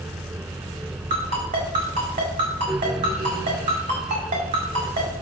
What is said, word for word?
(no speech)